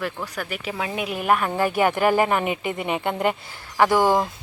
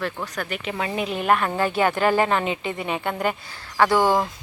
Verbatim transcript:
ಬೇಕು. ಸದ್ಯಕ್ಕೆ ಮಣ್ಣಿರಲಿಲ್ಲ, ಹಾಗಾಗಿ ಅದರಲ್ಲೇ ನಾನು ಇಟ್ಟಿದ್ದೀನಿ. ಯಾಕಂದರೆ ಅದು